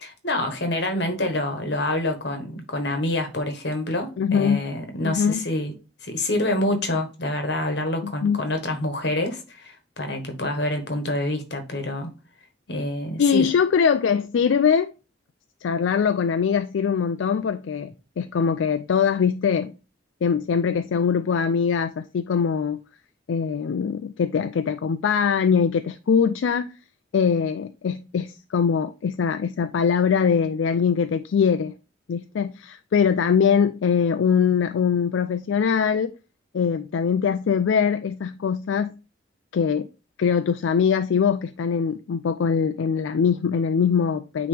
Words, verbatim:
No, generalmente lo, lo hablo con, con amigas, por ejemplo. Ujú, Eh, no sé ujú, si, si sirve mucho, de verdad, hablarlo con, ujú. con otras mujeres para que puedas ver el punto de vista, pero eh, Y sí, yo creo que sirve, charlarlo con amigas sirve un montón porque es como que todas, viste, siem- siempre que sea un grupo de amigas así como eh, que te, que te acompaña y que te escucha, eh, es, es como esa, esa palabra de, de alguien que te quiere, ¿viste? Pero también eh, un, un profesional eh, también te hace ver esas cosas que creo tus amigas y vos que están en, un poco en, en la misma, en el mismo periodo